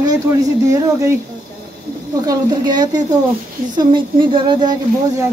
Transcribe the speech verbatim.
थोड़ी सी देर हो गई, वो कल उधर गए थे तो जिसमें इतनी दर्द है कि बहुत ज्यादा